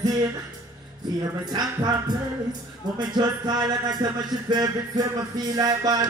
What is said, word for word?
See, I'm a tank and place. When me just call and I tell me she favorite, feel me feel like ball.